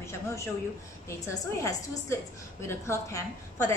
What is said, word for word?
which I'm going to show you later. So it has two slits with a curved hem. For that